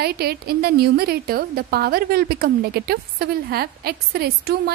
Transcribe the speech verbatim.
write it in the numerator, the power will become negative, so we'll have x raised to minus